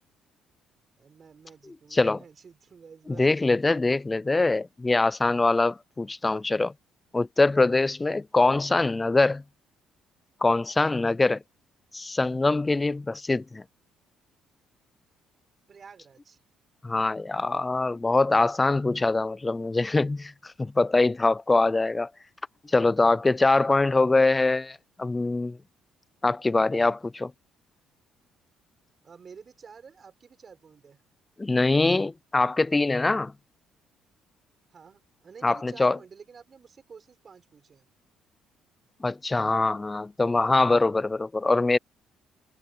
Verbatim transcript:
मैं मैं जीतूंगा, चलो मैं जीतूंगा इस बार। देख लेते देख लेते। ये आसान वाला पूछता हूँ, चलो। उत्तर प्रदेश में कौन सा नगर, कौन सा नगर संगम के लिए प्रसिद्ध है? प्रयागराज। हाँ यार, बहुत आसान पूछा था, मतलब मुझे पता ही था आपको आ जाएगा। चलो, तो आपके चार पॉइंट हो गए हैं। अब आपकी बारी, आप पूछो। अब मेरे भी चार है, आपकी भी चार पॉइंट है। नहीं, आपके तीन है ना। हाँ। नहीं, मेरे आपने चार चौ पॉइंट है, लेकिन आपने मुझसे क्वेश्चंस पांच पूछे हैं। अच्छा, हाँ हाँ, तो हाँ, बरोबर बरोबर, और मेरे